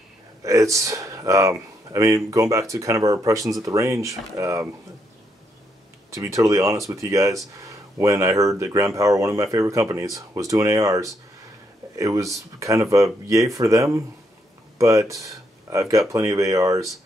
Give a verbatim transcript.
It's, um, I mean, going back to kind of our impressions at the range, um, to be totally honest with you guys, when I heard that Grand Power, one of my favorite companies, was doing A Rs, it was kind of a yay for them, but I've got plenty of A Rs.